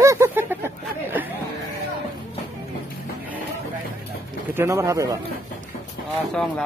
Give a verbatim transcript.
Kecil nomor H P Pak? Oh,